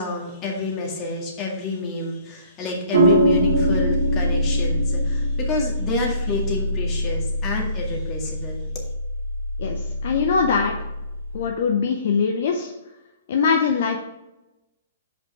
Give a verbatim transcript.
song, every message, every meme, like every meaningful connections, because they are fleeting, precious, and irreplaceable. Yes, and you know that what would be hilarious? Imagine life